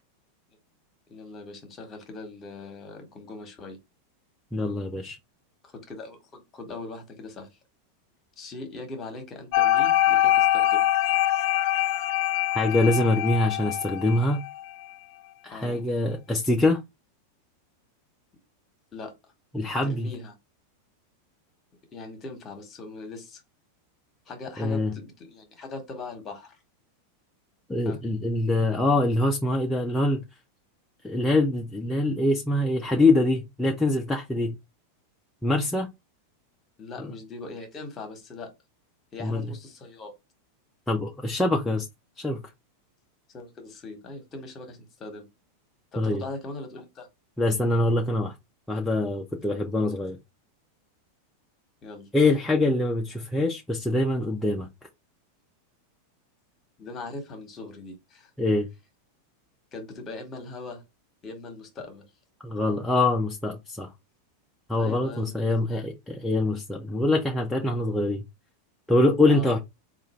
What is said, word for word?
يلا يا باشا نشغل كده ال- الجمجمة شوية. يلا يا باشا. خد كده أول- خد خد أول واحدة كده سهل. شيء يجب عليك أن ترميه لكي تستخدمه. حاجة لازم ارميها عشان استخدمها. اه. حاجة استيكة. لا. الحبل. ترميها. يعني تنفع بس م- لسه. حاجة حاجة بت... آه بت... يعني حاجة تبع البحر. ها. ال ال اه اللي هو اسمها ايه ده اللي هو ال- اللي هي اللي هي ايه اسمها ايه الحديدة دي اللي هي بتنزل تحت دي. مرسى. لا مش دي بقى، يعني تنفع بس لا. هي حاجة امال إيه؟ تخص الصياد. طب الشبكة يا اسطى شبكة. شبكة الصيد، أيوة بترمي الشبكة عشان تستخدمها. طب تاخد طيب. واحدة كمان ولا تقول أنت؟ لا استنى انا اقول لك انا واحدة. واحدة كنت بحبها وانا قول. صغير. يلا. ايه الحاجة اللي ما بتشوفهاش بس دايما قدامك؟ دي أنا عارفها من صغري دي. ايه؟ كانت بتبقى يا إما الهوا يا إما المستقبل. غلط. اه المستقبل صح. هو أيوة غلط يا مست... ابن هي اللذينة. هي المستقبل بقول لك احنا بتاعتنا احنا صغيرين. طب قول قول انت اه. واحد.